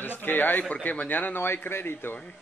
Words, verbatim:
Es que hay, porque mañana no hay crédito, ¿eh?